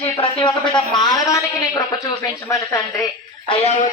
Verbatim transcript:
ప్రతి ఒక్క బిడ్డ మారడానికి నీ కృప చూపించమని తండ్రి అయ్యా